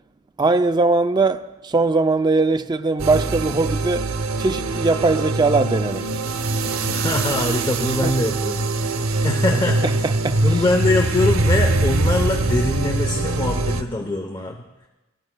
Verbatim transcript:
Aynı zamanda son zamanda yerleştirdiğim başka bir hobi de çeşitli yapay zekalar denemek. Harika, bunu ben de yapıyorum. Bunu ben de yapıyorum ve onlarla derinlemesine muhabbete dalıyorum abi.